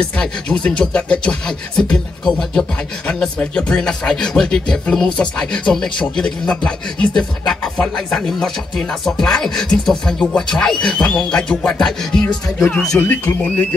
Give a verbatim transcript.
the sky, using drugs that get you high, sipping liquor while you buy, and the smell your brain a fry. Well, the devil moves so sly, so make sure you give him a blind. He's the father of our lies, and him not shot in a supply. Things to find you a try, from hunger you a die. Here's time you use your little money.